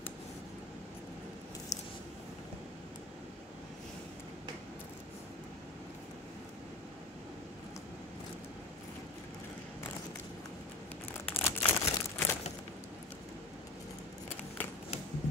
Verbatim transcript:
(no speech)